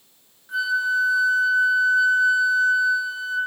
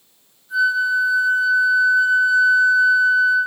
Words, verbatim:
(no speech)